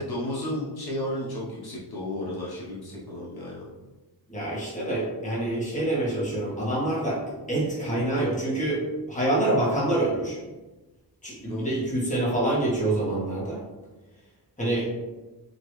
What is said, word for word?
Domuzun şeyi oranı çok yüksek. Doğum oranı aşırı yüksek olan bir hayvan. Ya işte de yani şey demeye çalışıyorum. Adamlarda et kaynağı yok. Çünkü hayvanlara bakanlar ölmüş. Çünkü bir de iki üç sene falan geçiyor o zamanlarda. Hani